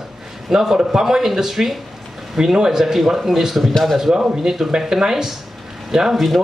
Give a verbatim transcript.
Now for the palm oil industry, we know exactly what needs to be done as well. We need to mechanize. Yeah, we know